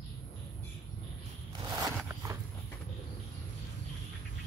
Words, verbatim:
(no speech)